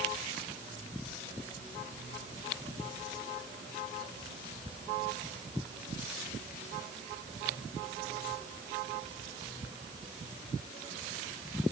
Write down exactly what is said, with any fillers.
(no speech)